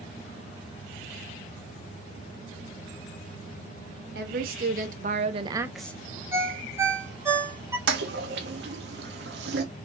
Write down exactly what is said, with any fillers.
Every student borrowed an axe.